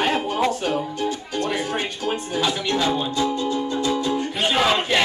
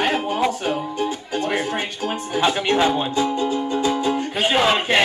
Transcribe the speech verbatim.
I have one also. What a strange coincidence. How come you have one? Because you're on a cat.